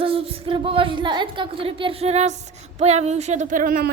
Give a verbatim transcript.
zasubskrybować dla Edka, który pierwszy raz pojawił się dopiero na moim